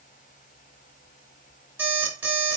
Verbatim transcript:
(no speech)